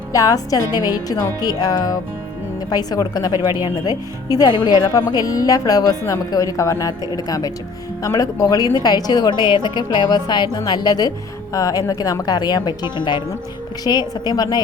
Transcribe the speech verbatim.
Last അതിൻ്റെ wait നോക്കി പൈസ കൊടുക്കുന്ന പരിപാടിയാണിത്. ഇത് അടിപൊളിയായിരുന്നു. അപ്പോൾ നമുക്ക് എല്ലാ ഫ്ലേവേഴ്സും നമുക്ക് ഒരു കവറിനകത്ത് എടുക്കാൻ പറ്റും. നമ്മൾ മുകളിൽ നിന്ന് കഴിച്ചത് കൊണ്ട് ഏതൊക്കെ ഫ്ലേവേഴ്സായിരുന്നു നല്ലത് എന്നൊക്കെ നമുക്ക് അറിയാൻ പറ്റിയിട്ടുണ്ടായിരുന്നു. പക്ഷേ സത്യം പറഞ്ഞാൽ